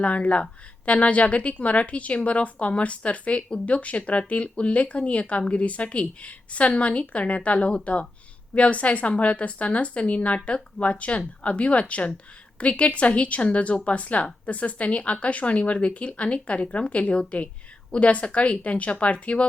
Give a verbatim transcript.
आणला. त्यांना जागतिक मराठी चेंबर ऑफ कॉमर्सतर्फे उद्योग क्षेत्रातील उल्लेखनीय कामगिरीसाठी सन्मानित करण्यात आलं होतं. व्यवसाय सांभाळत असतानाच त्यांनी नाटक, वाचन, अभिवाचन, क्रिकेटचाही छंद जोपासला. तसंच त्यांनी आकाशवाणीवर देखील अनेक कार्यक्रम केले होते. उद्या सकाळी त्यांच्या पार्थिव